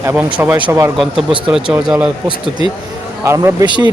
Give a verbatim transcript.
এবং সবাই সবার গন্তব্যস্থলে চলে যাওয়ার প্রস্তুতি। আর আমরা বেশি